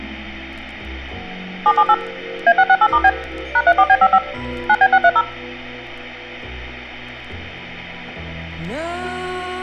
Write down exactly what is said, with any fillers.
No.